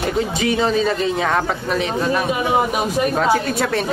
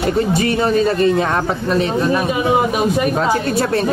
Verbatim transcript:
Eh kung Gino nilagay niya, apat na letra lang. Diba? Si Picha Pente.